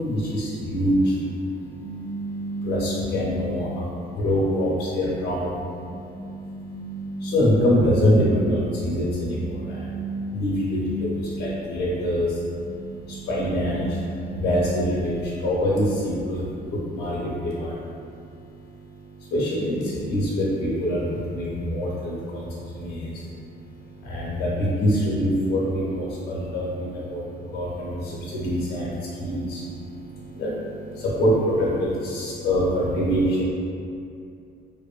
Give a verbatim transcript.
which is huge. Plus, you can uh, grow crops year round. So, income doesn't depend on seasons anymore. And leafy vegetables like lettuce, spinach, basil, which always simple good market demand, especially in cities where people are becoming more health conscious. And the biggest relief for me was while learning about government subsidies and schemes that support productive uh, cultivation